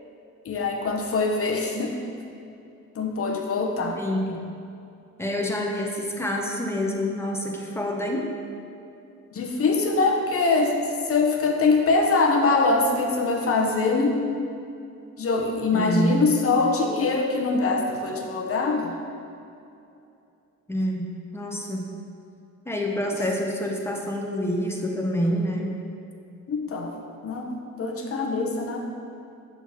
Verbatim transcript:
E aí, quando foi ver, não pôde voltar. Sim. É, eu já vi esses casos mesmo. Nossa, que foda, hein? Difícil, né? Porque você fica, tem que pesar na balança o que que você vai fazer, né? Jo- Imagino Uhum. só o dinheiro que não gasta com advogado. É. Nossa. É, e o processo de solicitação do visto também, né? Então, não, dor de cabeça, né?